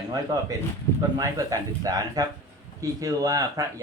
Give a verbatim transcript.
อย่างน้อยก็เป็นต้นไม้เพื่อการศึกษานะครับที่ชื่อว่าพระ